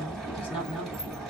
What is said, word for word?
It's not numbered.